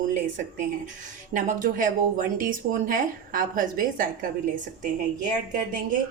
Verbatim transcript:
ले सकते हैं। नमक जो है वो वन टीस्पून है, आप हस्बे जायका भी ले सकते हैं। ये ऐड कर देंगे।